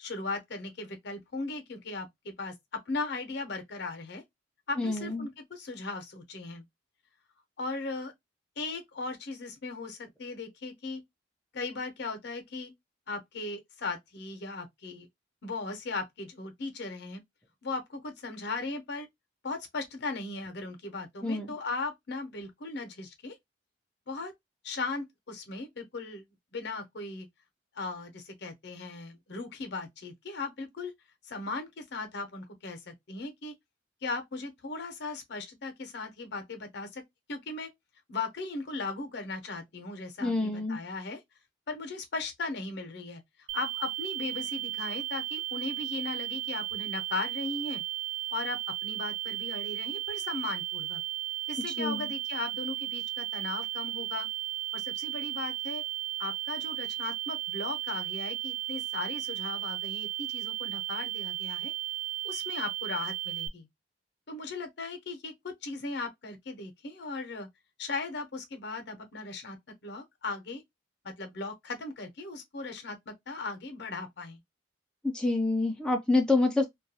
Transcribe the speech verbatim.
शुरुआत करने के विकल्प होंगे क्योंकि आपके पास अपना आइडिया बरकरार है। आपने सिर्फ़ हुँ। उनके कुछ सुझाव सोचे हैं। और एक और चीज़ इसमें हो सकती है देखिए कि कई बार क्या होता है कि आपके साथी या आपके बॉस या आपके जो टीचर हैं, वो आपको कुछ समझा रहे हैं पर बहुत स्पष्टता नहीं है अगर उनकी बातों में, हुँ। तो आप ना बिल्कुल ना झिझकें, बहुत शांत उसमें बिल्कुल बिना कोई अ, जिसे कहते हैं रूखी बातचीत के आप बिल्कुल सम्मान के साथ आप उनको कह सकती हैं कि क्या आप मुझे थोड़ा-सा स्पष्टता के साथ ये बातें बता सकते हैं क्योंकि मैं वाक़ई इनको लागू करना चाहती हूँ जैसा आपने हुँ। बताया है, पर मुझे स्पष्टता नहीं मिल रही है। आप अपनी बेबसी दिखाएँ ताकि उन्हें भी ये ना लगे कि आप उन्हें नकार रही हैं और आप अपनी बात पर भी अड़े रहें पर सम्मानपूर्वक। इससे क्या जी। होगा देखिए आप दोनों के बीच का तनाव कम होगा और सबसे बड़ी बात है आपका जो रचनात्मक ब्लॉक आ गया है कि इतने सारे सुझाव आ गए हैं, इतनी चीज़ों को नकार दिया गया है, उसमें आपको राहत मिलेगी। तो मुझे लगता है कि ये कुछ चीज़ें आप करके देखें और शायद आप उसके बाद आप अपना रचनात्मक ब्लॉक आगे मतलब ब्लॉक खत्म करके उसको रचनात्मकता आगे बढ़ा पाएँ। जी, आपने तो मतलब